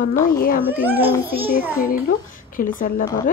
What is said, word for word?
ये आम तीन जन मिसिक खेलु खेली सारा पर